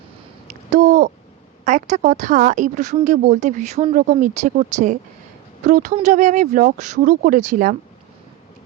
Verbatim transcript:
তো একটা কথা এই প্রসঙ্গে বলতে ভীষণ রকম ইচ্ছে করছে। প্রথম যবে আমি ব্লগ শুরু করেছিলাম